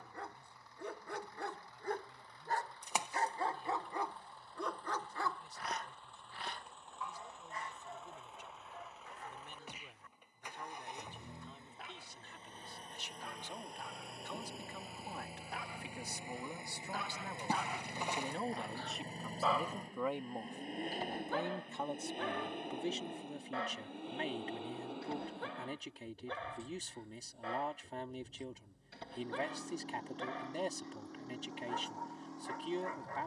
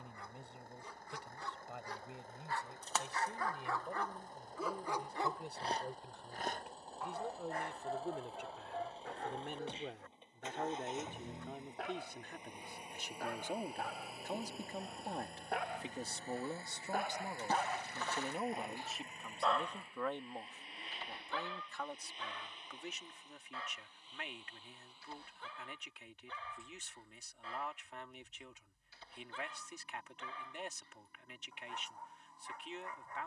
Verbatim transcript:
and miserable atoms by their weird music, they seem the embodiment of all that is hopeless and broken from life. It is not only for the women of Japan, but for the men as well, that old age is a time of peace and happiness. As she grows older, eyes become quieter, figures smaller, stripes narrower, until in old age she becomes a little grey moth, a plain-coloured sparrow, provisioned for the future, made when he has brought up and educated for usefulness a large family of children. He invests his capital in their support and education, secure of